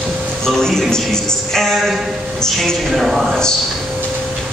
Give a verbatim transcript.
believing Jesus and changing their lives.